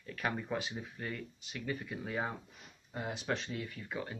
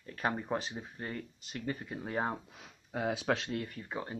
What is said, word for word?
it can be quite significantly significantly out, uh, especially if you've got